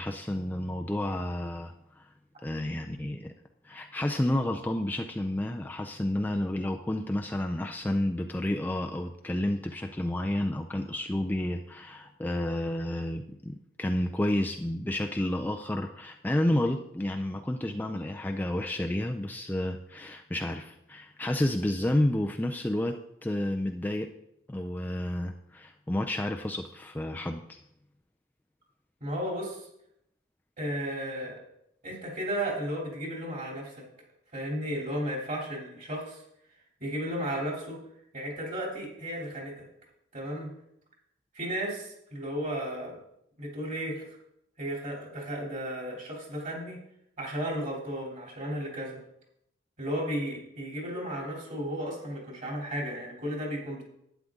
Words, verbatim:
حاسس إن الموضوع آآ يعني حاسس إن أنا غلطان بشكلٍ ما، حاسس إن أنا لو لو كنت مثلًا أحسن بطريقة أو اتكلمت بشكل معيّن أو كان أسلوبي آآ كان كويس بشكل آخر، مع إن أنا ما غلط يعني ما كنتش باعمل أي حاجة وِحشة ليها، بس آه، مش عارف، حاسس بالذنب وفي نفس الوقت آه، متضايق و وما عُدتش عارف أثق في حد. ما هو بص، آه انت كده اللي هو بتجيب اللوم على نفسك، فاهمني؟ اللي هو ما ينفعش الشخص يجيب اللوم على نفسه. يعني انت دلوقتي هي اللي خانتك، تمام. في ناس اللي هو بتقول ايه، هي خ... ده, خ... ده الشخص ده خاني عشان انا اللي غلطان، عشان انا اللي كذا. اللي هو بي... بيجيب اللوم على نفسه وهو اصلا ما يكونش عمل حاجة. يعني كل ده بيكون